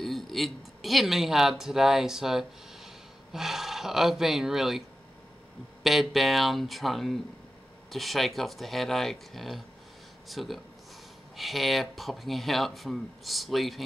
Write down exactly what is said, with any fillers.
it, it hit me hard today, so I've been really bedbound, trying to shake off the headache. Uh, still got hair popping out from sleeping.